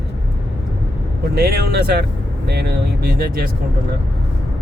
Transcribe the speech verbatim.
ఇప్పుడు నేనే ఉన్నా సార్, నేను ఈ బిజినెస్ చేసుకుంటున్నా.